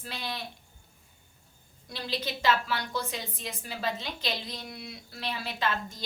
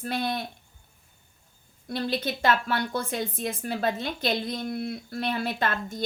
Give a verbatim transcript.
में निम्नलिखित तापमान को सेल्सियस में बदलें। केल्विन में हमें ताप दिया